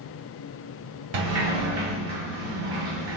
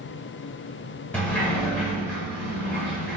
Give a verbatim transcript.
(no speech)